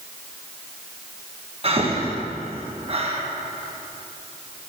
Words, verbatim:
(no speech)